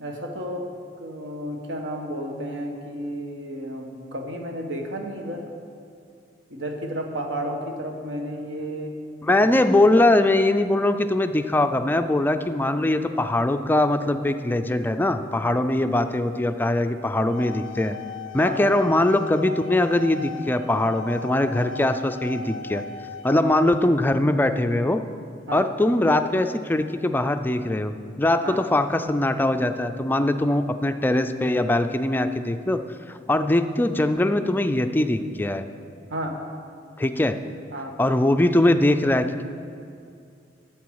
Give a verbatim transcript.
ऐसा तो क- क्या नाम बोलते हैं कि कभी मैंने देखा नहीं इधर। इधर की तरफ, पहाड़ों की तरफ मैंने ये। मैंने बोला, मैं ये नहीं बोल रहा हूँ कि तुम्हें दिखा होगा, मैं बोला कि मान लो ये तो पहाड़ों का मतलब एक लेजेंड है ना, पहाड़ों में ये बातें होती है और कहा जाए कि पहाड़ों में ये दिखते हैं। मैं कह रहा हूँ मान लो कभी तुम्हें अगर ये दिख गया पहाड़ों में, तुम्हारे घर के आसपास कहीं दिख गया, मतलब मान लो तुम घर में बैठे हुए हो और हाँ। तुम रात को ऐसी खिड़की के बाहर देख रहे हो, रात को तो फांका सन्नाटा हो जाता है, तो मान लो तुम अपने टेरेस पे या बालकनी में आके देख रहे हो और देखते हो जंगल में तुम्हें यति दिख गया है। हाँ। ठीक है। हाँ। और वो भी तुम्हें देख रहा है कि